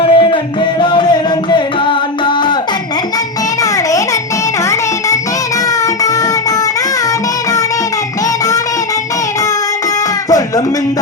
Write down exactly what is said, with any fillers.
நன்னே நானே நன்னே நானா நன்னே நன்னே நானே நன்னே நானே நன்னே நானா நானே நானே நன்னே நானே நன்னே நானா சொல்லும் இந்த